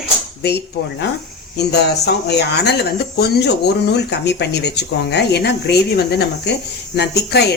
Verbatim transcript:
Wait போடலாம். இந்த அனல் வந்து கொஞ்சம் ஒரு நூல் கம்மி பண்ணி வச்சுக்கோங்க. ஏன்னா கிரேவி வந்து நமக்கு நான் திக்கா